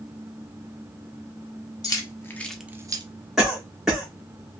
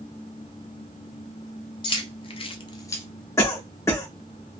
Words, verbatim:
(no speech)